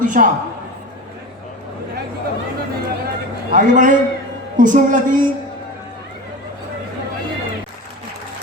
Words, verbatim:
दिशा आगे बढ़े। कुसुमलती